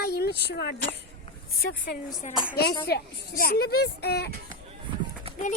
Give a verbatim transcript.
yirmi kişi vardır. Çok sevinmişler arkadaşlar. Yes, şimdi biz e, böyle